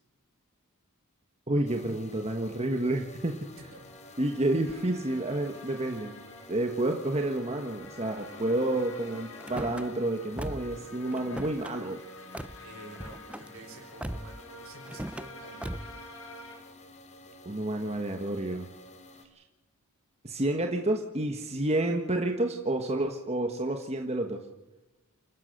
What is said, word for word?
Uy, qué pregunta tan horrible. Y qué difícil. A ver, depende. Eh, puedo escoger el humano. O sea, puedo como un parámetro de que no, es un humano muy malo. Un humano aleatorio. ¿Cien gatitos y cien perritos o solo, o solo cien de los dos?